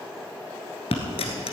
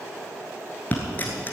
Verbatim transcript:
(no speech)